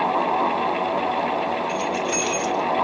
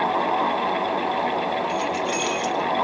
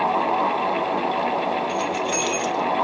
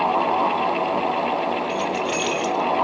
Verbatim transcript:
(no speech)